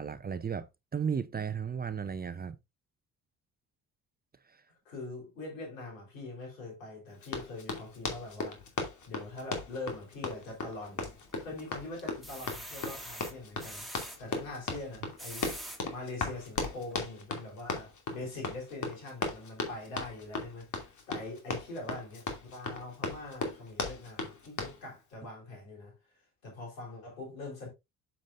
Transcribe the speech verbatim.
รักอะไรที่แบบต้องบีบแตรทั้งวันอะไรเงี้ยครับคือเวียดเวียดนามอะพี่ยังไม่เคยไปแต่พี่เคยมีความคิดว่าแบบว่าเดี๋ยวถ้าแบบเริ่มอะพี่อาจจะตะลอนเคยมีความคิดว่าจะตะลอนเที่ยวรอบอาเซียนเหมือนกันแต่ทั้งอาเซียนอะไอมาเลเซียสิงคโปร์มันเป็นแบบว่าเบสิกเดสติเนชันมันมันไปได้อยู่แล้วใช่ไหมแต่ไอไอที่แบบว่าอย่างเงี้ยลาวพม่าเขมรเวียดนามที่กะจะวางแผนอยู่นะแต่พอฟังแล้วปุ๊บเริ่ม